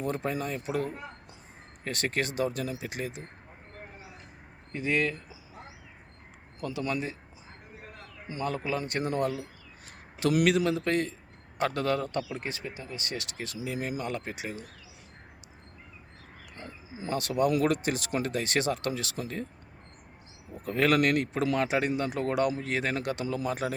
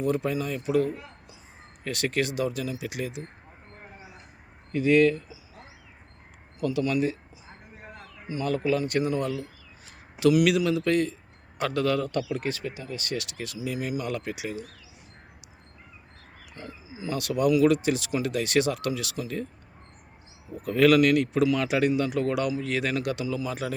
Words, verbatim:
ఊరిపైన ఎప్పుడు SC case దౌర్జన్యం పెట్టలేదు. ఇదే కొంతమంది మాల కులానికి చెందిన వాళ్ళు తొమ్మిది మందిపై అడ్డదారు తప్పుడు కేసు పెట్టారు, ఎస్సీ ఎస్టీ కేసు. మేమేమి అలా పెట్టలేదు. మా స్వభావం కూడా తెలుసుకోండి, దయచేసి అర్థం చేసుకోండి. ఒకవేళ నేను ఇప్పుడు మాట్లాడిన దాంట్లో కూడా ఏదైనా గతంలో మాట్లాడే